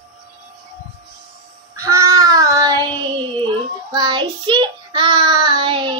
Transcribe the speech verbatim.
Hi, I see. Hi.